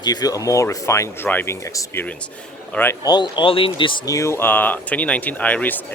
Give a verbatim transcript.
give you a more refined driving experience. All right, all all in this new uh, twenty nineteen Iris